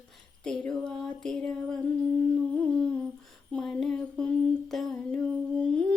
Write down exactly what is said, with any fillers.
തിരുവാതിര വന്നു മനവും തനുവും